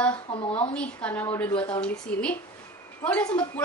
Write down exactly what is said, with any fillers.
Ngomong-ngomong nih, karena lo udah dua tahun di sini, lo udah sempet pulang